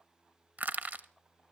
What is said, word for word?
(no speech)